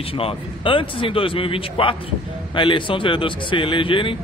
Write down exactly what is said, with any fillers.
vinte e nove. Antes, em dois mil e vinte e quatro, na eleição dos vereadores que se elegerem,